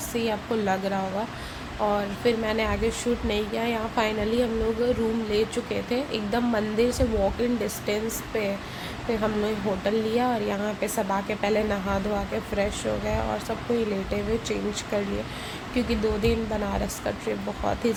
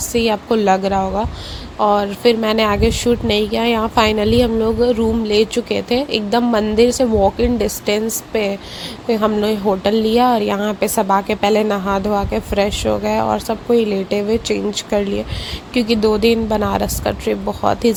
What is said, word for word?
से ही आपको लग रहा होगा। और फिर मैंने आगे शूट नहीं किया। यहाँ फाइनली हम लोग रूम ले चुके थे, एकदम मंदिर से वॉक इन डिस्टेंस पे हमने होटल लिया और यहाँ पे सब आके पहले नहा धोआ के फ्रेश हो गए और सबको ही लेटे हुए चेंज कर लिए, क्योंकि दो दिन बनारस का ट्रिप बहुत ही